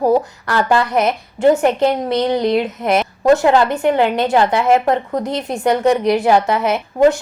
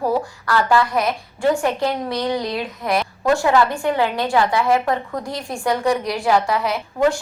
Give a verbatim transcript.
हो आता है। जो सेकेंड मेल लीड है वो शराबी से लड़ने जाता है पर खुद ही फिसल कर गिर जाता है। वो